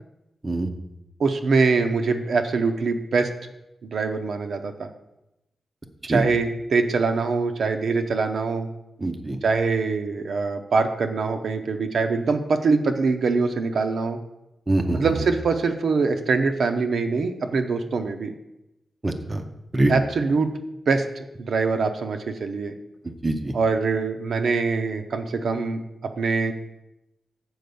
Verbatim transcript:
हुँ। उसमें मुझे absolutely best driver माना जाता था। अच्छी चाहे तेज़ चलाना हो, चाहे धीरे चलाना हो, जी। चाहे अ, पार्क करना हो कहीं पे भी, चाहे एकदम पतली-पतली गलियों से निकालना हो। हुँ, हुँ, मतलब हुँ, हुँ। सिर्फ़ और सिर्फ़ एक्सटेंडेड फैमिली में ही नहीं, अपने दोस्तों में भी। अच्छा, ग्रेट। एब्सोल्यूट बेस्ट ड्राइवर आप समझ के चलिए। जी, जी। और मैंने कम से कम अपने